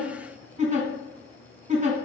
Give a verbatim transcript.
(no speech)